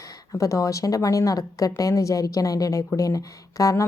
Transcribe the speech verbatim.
അപ്പോൾ ദോശേൻ്റെ പണി നടക്കട്ടെ എന്ന് വിചാരിക്കണം അതിൻ്റെ ഇടയിൽ കൂടി തന്നെ. കാരണം